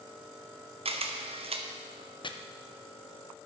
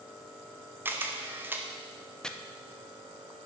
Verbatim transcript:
(no speech)